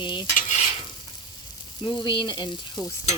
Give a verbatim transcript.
moving and toasting